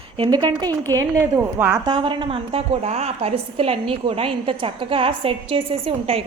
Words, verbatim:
ఎందుకంటే ఇంకేం లేదు, వాతావరణం అంతా కూడా ఆ పరిస్థితులన్నీ కూడా ఇంత చక్కగా సెట్ చేసేసి ఉంటాయి